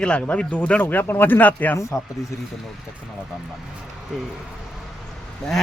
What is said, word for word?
ਲੱਗਦਾ ਵੀ ਦੋ ਦਿਨ ਹੋ ਗਏ ਆਪਾਂ ਨੂੰ ਅੱਜ ਨਾਤਿਆਂ ਨੂੰ। ਸੱਤ ਦੀ ਸਰੀ ਤੋਂ ਨੋਟ ਚੱਕਣ ਵਾਲਾ ਕੰਮ ਆ ਤੇ